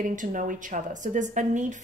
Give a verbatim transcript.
getting to know each other. So there's a need